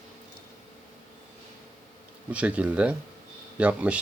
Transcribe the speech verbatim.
Bu şekilde yapmıştım.